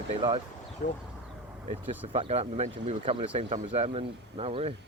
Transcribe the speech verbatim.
Day live. Sure. It's just the fact that I happened to mention we were coming at the same time as them, and now we're here.